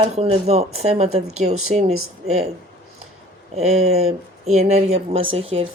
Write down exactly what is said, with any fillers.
υπάρχουν εδώ θέματα δικαιοσύνης, ε, ε, η ενέργεια που μας έχει έρθει